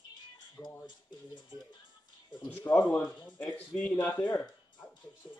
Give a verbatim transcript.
guards in the N B A. I'm struggling. X V not there. I would take Shea